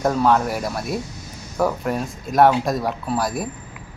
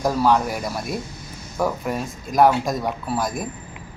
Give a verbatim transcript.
Mall వేయడం అది. So friends ఇలా ఉంటుంది వర్క్ మాది.